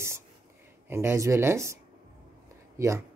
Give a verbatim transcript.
and as well as yeah